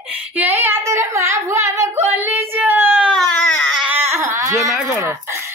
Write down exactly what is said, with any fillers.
यही आदरे मां बुआ में खोली जो जे ना करो